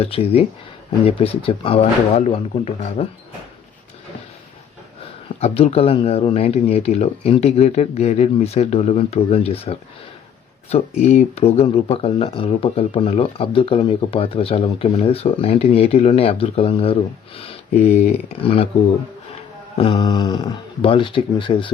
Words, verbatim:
వచ్చేది అని చెప్పేసి చెప్ అంటే వాళ్ళు అనుకుంటున్నారు. అబ్దుల్ కలాం గారు nineteen ఎయిటీలో integrated guided missile development programme చేశారు. సో ఈ ప్రోగ్రామ్ రూపకల్పన రూపకల్పనలో అబ్దుల్ కలాం యొక్క పాత్ర చాలా ముఖ్యమైనది. సో నైన్టీన్ ఎయిటీలోనే అబ్దుల్ కలాం గారు ఈ మనకు బాలిస్టిక్ మిసైల్స్